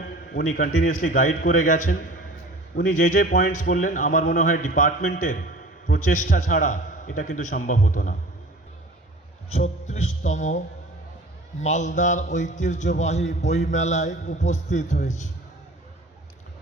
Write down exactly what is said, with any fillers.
উনি continuously guide করে গেছেন। উনি যে যে পয়েন্টস বললেন আমার মনে হয় ডিপার্টমেন্টের প্রচেষ্টা ছাড়া এটা কিন্তু সম্ভব হতো না। ছত্রিশতম মালদার ঐতিহ্যবাহী বইমেলায় উপস্থিত হয়েছে।